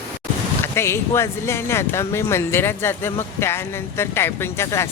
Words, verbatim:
आता एक वाजले आणि आता मी मंदिरात जाते, मग त्यानंतर टायपिंगचा क्लास